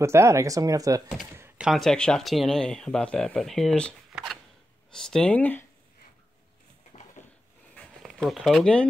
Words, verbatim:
with that, I guess I'm going to have to contact Shop T N A about that. But here's Sting, Brooke Hogan.